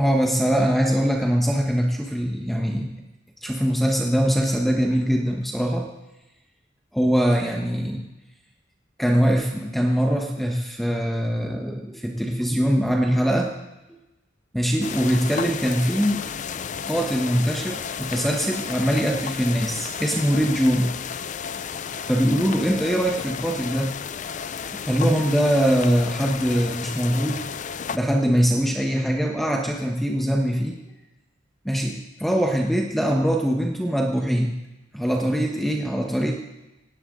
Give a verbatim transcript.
اه بس لا، انا عايز اقول لك، انا انصحك انك تشوف ال... يعني تشوف المسلسل ده. المسلسل ده جميل جدا بصراحة. هو يعني كان واقف، كان مرة في في في التلفزيون عامل حلقة، ماشي، وبيتكلم. كان في قاتل منتشر متسلسل عمال يقتل في الناس اسمه ريد جون. فبيقولوا له انت ايه رأيك في القاتل ده؟ قال لهم ده حد مش موجود، ده حد ما يسويش اي حاجة، وقعد شتم فيه وذم فيه. ماشي. روح البيت لقى مراته وبنته مذبوحين على طريقة ايه؟ على طريقة